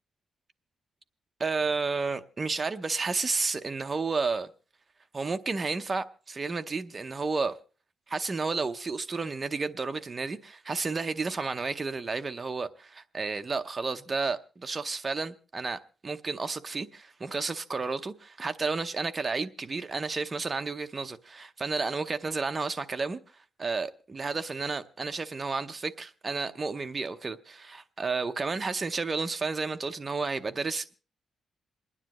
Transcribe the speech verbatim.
أه مش عارف، بس حاسس ان هو هو ممكن هينفع في ريال مدريد، ان هو حاسس ان هو لو في اسطوره من النادي جت ضربت النادي، حاسس ان ده هيدي دفعه معنويه كده للعيبه، اللي هو آه لا خلاص، ده ده شخص فعلا انا ممكن اثق فيه، ممكن اثق في قراراته، حتى لو انا ش- انا كلاعب كبير انا شايف مثلا عندي وجهه نظر، فانا لا انا ممكن اتنازل عنها واسمع كلامه، آه لهدف ان انا انا شايف ان هو عنده فكر انا مؤمن بيه او كده. آه وكمان حاسس ان تشابي الونسو فعلا زي ما انت قلت ان هو هيبقى دارس.